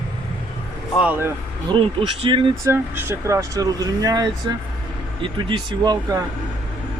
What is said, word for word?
Але ґрунт ущільниться, ще краще розрівняється, і тоді сівалка